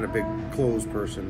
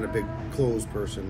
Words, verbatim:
a big clothes person.